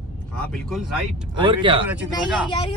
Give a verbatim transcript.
हाँ बिल्कुल राइट। और क्या